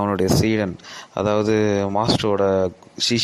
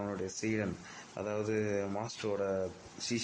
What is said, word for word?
அவனுடைய சீடன், அதாவது மாஸ்டரோட சி